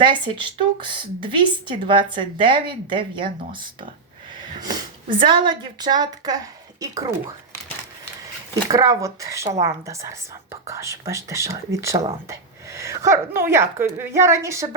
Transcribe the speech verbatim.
десять штук, двісті двадцять дев'ять дев'яносто. Взяла, дівчатка, ікру. Ікра от шаланда, зараз вам покажу. Бачите, від шаланди. Ну як, я раніше